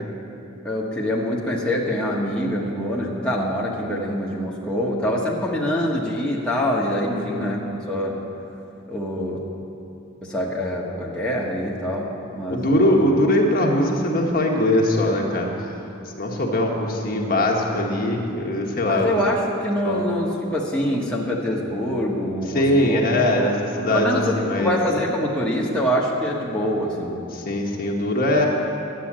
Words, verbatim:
Eu queria muito conhecer, tem uma amiga, amigona, tipo, tá, ela mora aqui em Berlim, mas de Moscou. Eu tava sempre combinando de ir e tal, e aí, enfim, né, começou o, essa, é, a guerra aí e tal, O mas... duro, o duro é ir pra Rússia sabendo falar inglês só, né, cara? Se não souber um cursinho básico ali, eh, sei lá, Mas eu eu acho que no, nos, tipo assim, São Petersburgo, sim, Moscou, é, essas pelo cidades menos assim tu vai mais. fazer como turista, eu acho que é de boa, assim. Sim, sim, o duro é